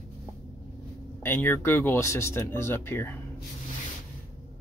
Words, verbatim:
And your Google Assistant is up here.